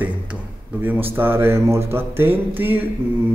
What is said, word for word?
Attento. Dobbiamo stare molto attenti.